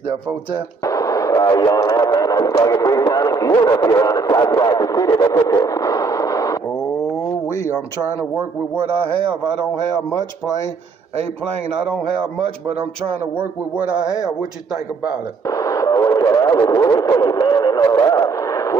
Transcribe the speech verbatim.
Der V T. Uh, oh, we. I'm trying to work with what I have. I don't have much, plane. Hey, plane, I don't have much, but I'm trying to work with what I have. What you think about it? Uh, what you have is working for you, man. Ain't no doubt.